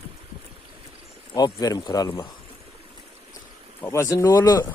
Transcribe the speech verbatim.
Aferin kralıma. Babasının oğlu